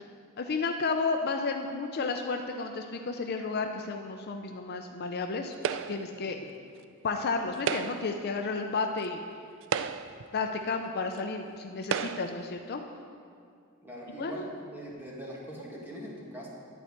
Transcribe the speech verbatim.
Al fin y al cabo va a ser mucha la suerte, como te explico, sería rogar que sean unos zombies nomás maleables. Tienes que pasarlos, ¿me entiendes? No tienes que agarrar el bate y darte campo para salir si necesitas, ¿no es cierto? Claro, y bueno, igual de, de, de las cosas que tienes en tu casa.